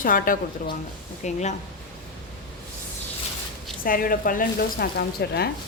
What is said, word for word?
ஷார்ட்டாக கொடுத்துருவாங்க. ஓகேங்களா? சாரியோட பல்லன் ப்ளவுஸ் நான் காமிச்சிடுறேன்.